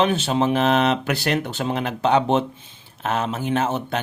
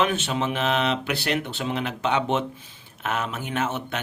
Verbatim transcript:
sa mga present o sa mga nagpaabot, uh, manghinaot ta